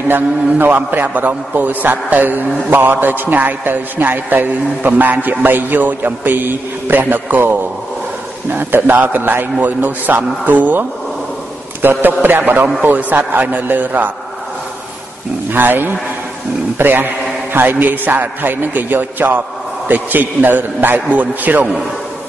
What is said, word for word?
nâng nôm pre bờ rồng pô sát từ bò từ ngay từ ngay từประมาณchỉ bay vô trong pi pre nợ cổ từ đó cái lại ngồi nô sắm cúa có tốc pre bờ rồng pô sát ở nơi lơ rọt hãy pre hãy đi xa thấy nó cái vô chọp để chích nơi đại buồn trùng